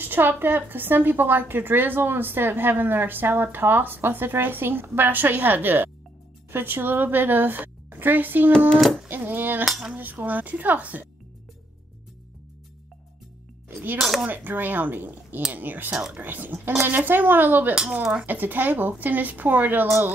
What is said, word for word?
chopped up because some people like to drizzle instead of having their salad tossed with the dressing. But I'll show you how to do it. Put you a little bit of dressing on, and then I'm just going to toss it. You don't want it drowning in your salad dressing. And then if they want a little bit more at the table, then just pour it a little